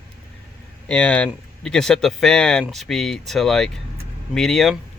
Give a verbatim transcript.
and you can set the fan speed to like medium,